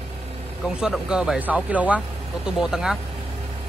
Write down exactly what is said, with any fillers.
Công suất động cơ bảy mươi sáu ki lô oát, có turbo tăng áp.